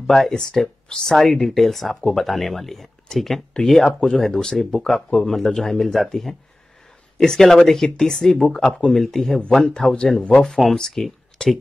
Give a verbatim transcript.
By step सारी details आपको बताने वाली है, ठीक है। तो ये आपको जो है दूसरी बुक आपको मतलब जो है मिल जाती है। इसके अलावा देखिए तीसरी बुक आपको मिलती है वन थाउजेंड वर्ब फॉर्म्स की,